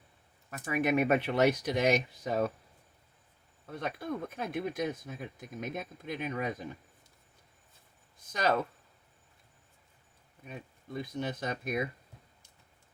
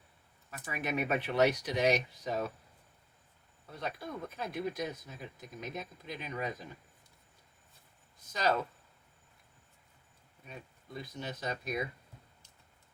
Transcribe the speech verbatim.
My friend gave me a bunch of lace today, so I was like, oh, what can I do with this? And I got thinking, maybe I can put it in resin. So, I'm going to loosen this up here.